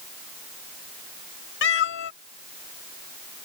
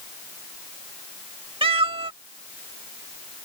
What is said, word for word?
(no speech)